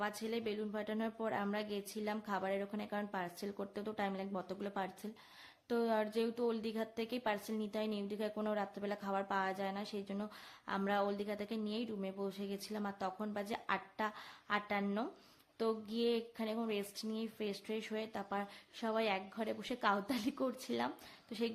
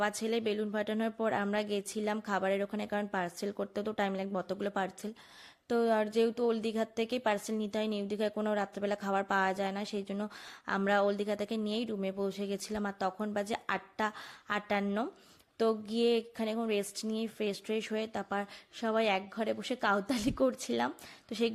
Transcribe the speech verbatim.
বাবা ছেলে বেলুন ফাটানোর পর আমরা গেছিলাম খাবারের ওখানে, কারণ পার্সেল করতে তো টাইম লাগবে, অতগুলো পার্সেল তো। আর যেহেতু ওল্ড দীঘার থেকেই পার্সেল নিতে হয়, নিউ দীঘায় কোনো রাত্রেবেলা খাবার পাওয়া যায় না, সেই জন্য আমরা ওল্ড দীঘা থেকে নিয়েই রুমে পৌঁছে গেছিলাম। আর তখন বাজে আটটা আটান্ন। তো গিয়ে এখানে এখন রেস্ট নিয়ে ফ্রেশ ট্রেশ হয়ে তারপর সবাই এক ঘরে বসে কাউতালি করছিলাম। তো সেই